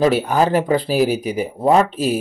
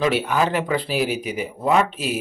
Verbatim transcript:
ನೋಡಿ ಆರನೇ ಪ್ರಶ್ನೆ ಈ ರೀತಿ ಇದೆ. ವಾಟ್ ಈ